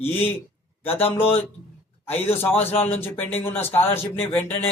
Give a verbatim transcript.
ఈ గతంలో ఐదు సంవత్సరాల నుంచి పెండింగ్ ఉన్న స్కాలర్షిప్ ని వెంటనే